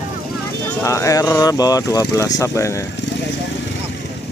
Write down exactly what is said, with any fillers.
A R bawa dua belas sub ini.